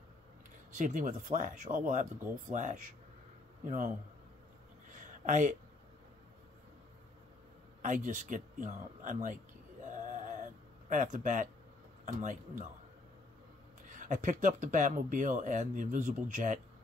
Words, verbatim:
Same thing with the flash. Oh, we'll have the gold flash. You know, I I just get, you know, I'm like, uh, right off the bat, I'm like, no. I picked up the Batmobile and the Invisible Jet